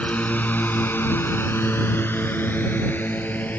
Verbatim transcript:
(no speech)